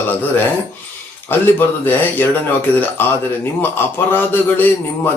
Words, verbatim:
ಅಂತಂದ್ರೆ ಅಲ್ಲಿ ಬರ್ತದೆ ಎರಡನೇ ವಾಕ್ಯದಲ್ಲಿ, ಆದರೆ ನಿಮ್ಮ ಅಪರಾಧಗಳೇ ನಿಮ್ಮ